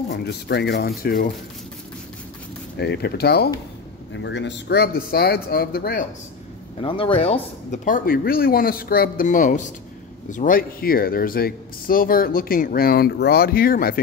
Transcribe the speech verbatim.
I'm just spraying it onto a paper towel, and we're gonna scrub the sides of the rails. And on the rails, the part we really wanna scrub the most is right here. There's a silver looking round rod here. My finger